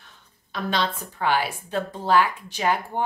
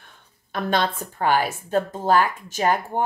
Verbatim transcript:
I'm not surprised. The black Jaguar